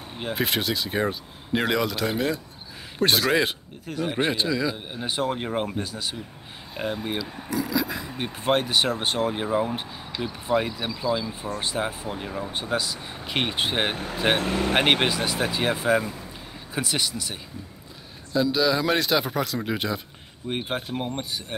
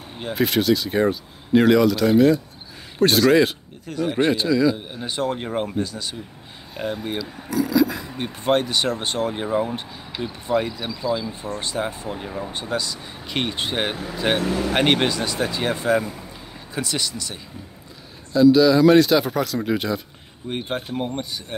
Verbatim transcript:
yeah. fifty or sixty cars nearly all the time, yeah. Which is great. It is actually, great, yeah, yeah. And it's all year round business. We, um, we we provide the service all year round. We provide employment for our staff all year round. So that's key to, to any business, that you have um, consistency. And uh, how many staff approximately do you have? We've at the moment. Uh,